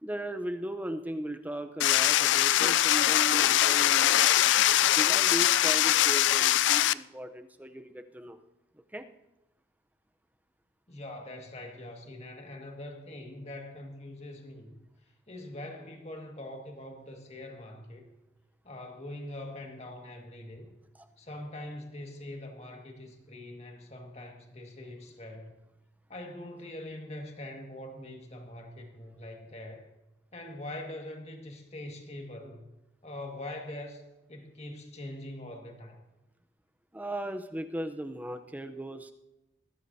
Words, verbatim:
There we'll do one thing. We'll talk a lot about this, and then we'll divide each topic based on each important, so you'll get to know. Okay? Yeah, that's right, Yasin. And another thing that confuses me is when people talk about the share market uh, going up and down every day. Sometimes they say the market is green and sometimes they say it's red. I don't really understand what makes the market move like that and why doesn't it just stay stable? Uh, why does it keeps changing all the time? Uh, it's because the market goes